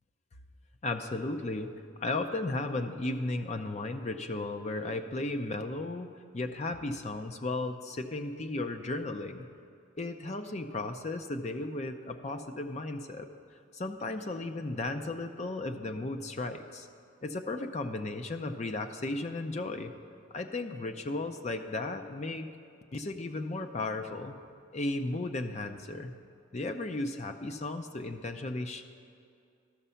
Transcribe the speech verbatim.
Absolutely. I often have an evening unwind ritual where I play mellow yet happy songs while sipping tea or journaling. It helps me process the day with a positive mindset. Sometimes I'll even dance a little if the mood strikes. It's a perfect combination of relaxation and joy. I think rituals like that make music even more powerful, a mood enhancer. Do you ever use happy songs to intentionally sh-